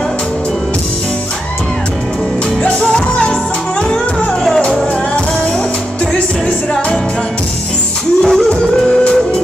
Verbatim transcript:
This is what I got.